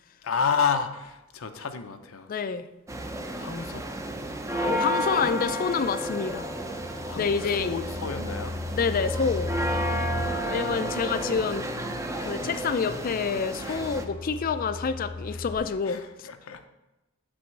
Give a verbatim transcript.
아, 저 찾은 것 같아요. 네. 황소. 황소는 아닌데 소는 맞습니다. 네, 이제 소였나요? 네네, 소. 왜냐면 제가 지금 그 책상 옆에 소 뭐 피규어가 살짝 있어가지고